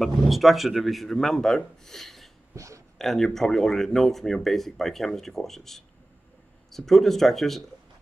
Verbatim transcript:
But the structure that we should remember, and you probably already know from your basic biochemistry courses. So protein structures